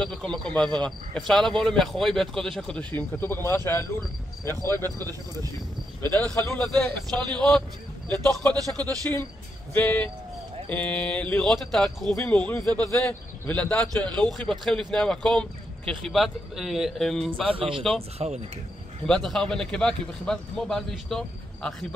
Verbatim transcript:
בכל מקום בעזרה. אפשר לבוא למאחורי בית קודש הקודשים, כתוב בגמרא שהיה לול מאחורי בית קודש הקודשים. ודרך הלול הזה אפשר לראות לתוך קודש הקודשים ולראות את הקרובים מעורים זה בזה, ולדעת שראו חיבתכם לפני המקום כחיבת בעל ואשתו. זכר ונקבה. חיבת זכר ונקבה, כי בחיבת כמו בעל ואשתו, החיבה